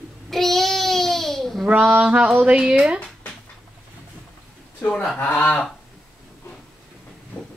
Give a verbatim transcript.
Three. Wrong. How old are you? Two and a half.